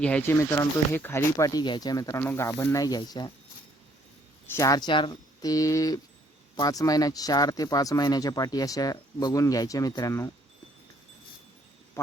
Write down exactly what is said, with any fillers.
घ्यायचे मित्रांनो, तो हे खाली पाटी घ्यायच्या मित्रांनो, गाभण नाही घ्यायच्या. चार चार ते पाच महिन्या चार ते पाच महिन्याच्या पाटी अशा बघून घ्यायच्या मित्रांनो.